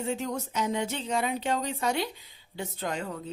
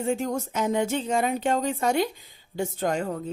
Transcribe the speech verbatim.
थी उस एनर्जी के कारण क्या हो गई, सारी डिस्ट्रॉय होगी।